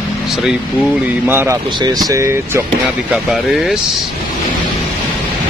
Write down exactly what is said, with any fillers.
seribu lima ratus cc, joknya tiga baris.